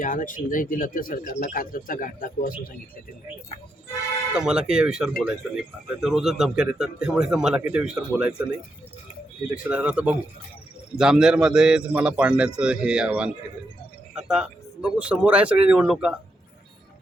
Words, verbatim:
आरक्षण जरी दिलं तर सरकारला कात्रजचा घाट दाखवू असं सांगितलं त्यांनी. तर मला काही या विषयावर बोलायचं नाही. आता ते रोजच धमक्या देतात, त्यामुळे तर मला काही त्या विषयावर बोलायचं नाही. इलेक्शन आलं तर बघू. जामनेरमध्ये मला पाडण्याचं हे आव्हान केलं. आता बघू, समोर आहे सगळी निवडणुका.